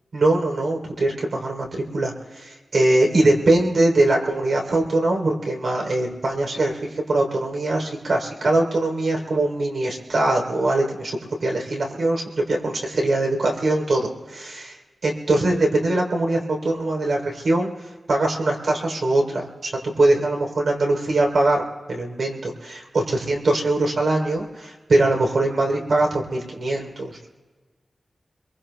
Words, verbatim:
No, no, no, tú tienes que pagar matrícula. Eh, y depende de la comunidad autónoma, porque ma- eh, España se rige por autonomías y casi cada autonomía es como un mini estado, ¿vale? Tiene su propia legislación, su propia consejería de educación, todo. Entonces, depende de la comunidad autónoma de la región, pagas unas tasas o otras. O sea, tú puedes a lo mejor en Andalucía pagar, me lo invento, ochocientos euros al año, pero a lo mejor en Madrid pagas dos mil quinientos.